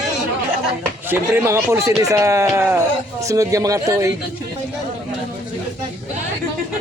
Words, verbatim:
Siyempre mga policy din sa sunod ng mga tuig.